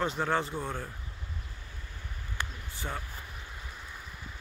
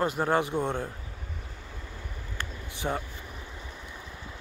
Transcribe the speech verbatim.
Razne razgovore sa